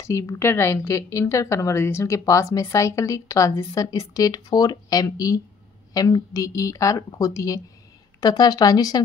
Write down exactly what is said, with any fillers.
three butadiene के इंटरकन्वर्जेशन के पास में cyclic transition state four M E M D E R होती है तथा ट्रांजिशन